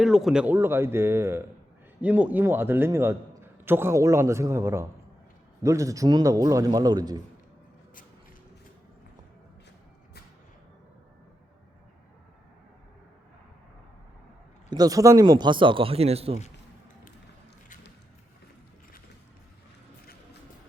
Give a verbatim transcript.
일 놓고 내가 올라가야 돼. 이모, 이모 아들내미가 조카가 올라간다 생각해봐라. 널 저도 죽는다고 올라가지 말라 그러지. 일단 소장님은 봤어. 아까 확인했어.